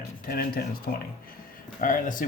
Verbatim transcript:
ten and ten is twenty. All right, let's see.